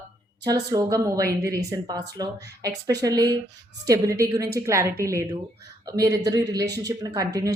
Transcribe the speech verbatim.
చాలా స్లోగా మూవ్ అయింది రీసెంట్ పాస్ట్లో. ఎక్స్పెషల్లీ స్టెబిలిటీ గురించి క్లారిటీ లేదు. మీరిద్దరు ఈ రిలేషన్షిప్ని కంటిన్యూ